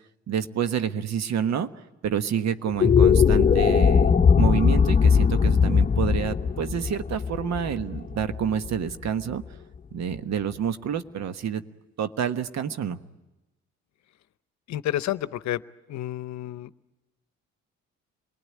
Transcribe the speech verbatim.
después del ejercicio no, pero sigue como en constante movimiento y que siento que eso también podría, pues, de cierta forma, el dar como este descanso de de los músculos, pero así de total descanso, no. Interesante porque, mm